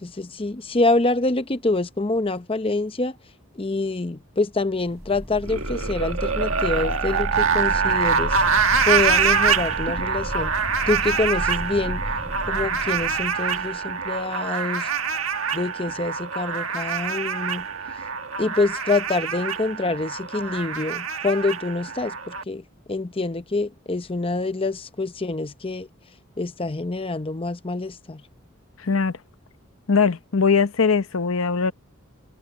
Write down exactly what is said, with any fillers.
Entonces sí, sí hablar de lo que tú ves como una falencia y pues también tratar de ofrecer alternativas de lo que consideres pueda mejorar la relación. Tú que conoces bien como quiénes son todos los empleados, de qué se hace cargo cada uno y pues tratar de encontrar ese equilibrio cuando tú no estás, porque entiendo que es una de las cuestiones que está generando más malestar. Claro. Dale, voy a hacer eso, voy a hablar